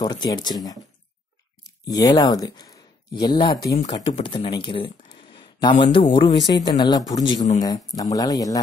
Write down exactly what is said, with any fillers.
துரத்தி அடிச்சிருங்க. ஏழாவது, எல்லாத்தையும் கட்டுப்படுத்த நினைக்கிறது. நாம் வந்து ஒரு விஷயத்த நல்லா புரிஞ்சுக்கணுங்க. நம்மளால எல்லா